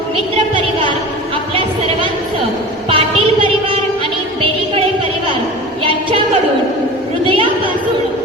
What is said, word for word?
मित्र परिवार आपल्या सर्वांचं पाटील परिवार आणि बेरीकळे परिवार यांच्याकडून हृदयापासून